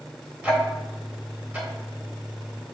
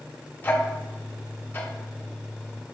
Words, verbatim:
(no speech)